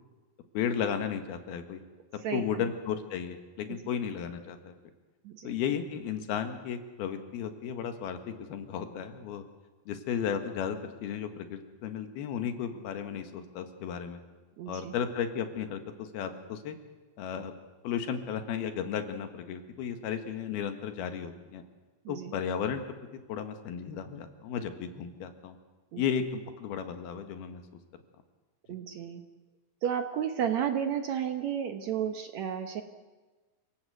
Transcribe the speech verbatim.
तो पेड़ लगाना नहीं चाहता है कोई, सबको सही बात। वुडन फ्लोर चाहिए, लेकिन जी, कोई नहीं लगाना चाहता है पेड़। तो जी। यही है कि इंसान की एक प्रवृत्ति होती है, बड़ा स्वार्थी किस्म का होता है, वो जिससे ज़्यादा ज़्यादातर चीज़ें जो प्रकृति से मिलती हैं, उन्हीं के बारे में नहीं सोचता उसके बारे में और जी, तरह-तरह की अपनी हरकतों से, आदतों से अ, पॉल्यूशन फैलाना या गंदा करना प्रकृति को, ये सारी चीज़ें निरंतर जारी होती हैं। तो जी, पर्यावरण के प्रति थोड़ा मैं संजीदा हो जाता हूँ, मैं जब भी घूम के आता हूँ। ये एक बहुत बड़ा बदलाव है जो मैं महसूस करता हूँ। जी। जी। तो आप कोई सलाह देना चाहेंगे जो श अ, श